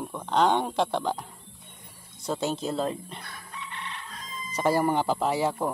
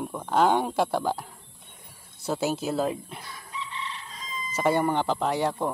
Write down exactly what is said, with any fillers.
Ang tataba. So thank you Lord. Saka yung mga papaya ko.